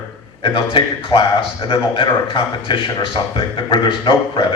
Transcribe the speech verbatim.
and they'll take a class, and then they'll enter a competition or something where there's no credit.